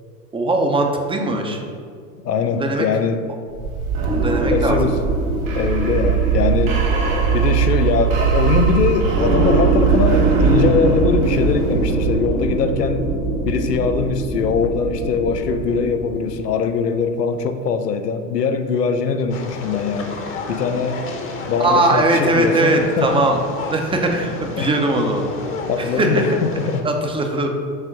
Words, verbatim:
Oha, o mantıklıymış. Aynen Denemek yani bunu denemek lazım. yazıyoruz. Öyle ya. Yani bir de şu ya oyunun bir de adamlar her tarafına ince ayarda böyle bir şeyler eklemişti. İşte yolda giderken birisi yardım istiyor. Oradan işte başka bir görev yapabiliyorsun. Ara görevleri falan çok fazlaydı. Bir yer güvercine dönüşmüştüm ben ya. Bir tane Aa, dağda evet evet evet, tamam. Biliyorum onu. Hatırladın mı? Hatırladım.